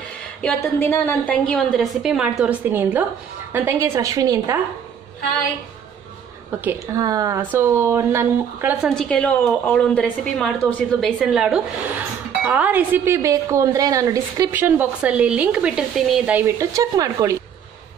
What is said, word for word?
ಇವತ್ತೊಂದು ದಿನ ನನ್ನ ತಂಗಿ ಒಂದು ರೆಸಿಪಿ ಮಾಡಿ ತೋರಿಸ್ತೀನಿ ಅಂದ್ಲು. ನನ್ನ ತಂಗಿ ಹೆಸರು ಅಶ್ವಿನಿ ಅಂತ. ಹಾಯ್. ಓಕೆ, ಸೊ ನಾನು ಕಳೆದ ಸಂಚಿಕೆಯಲ್ಲೂ ಅವಳು ಒಂದು ರೆಸಿಪಿ ಮಾಡಿ ತೋರಿಸಿದ್ಲು, ಬೇಸನ್ ಲಾಡು. ಆ ರೆಸಿಪಿ ಬೇಕು ಅಂದರೆ ನಾನು ಡಿಸ್ಕ್ರಿಪ್ಷನ್ ಬಾಕ್ಸಲ್ಲಿ ಲಿಂಕ್ ಬಿಟ್ಟಿರ್ತೀನಿ, ದಯವಿಟ್ಟು ಚೆಕ್ ಮಾಡ್ಕೊಳ್ಳಿ.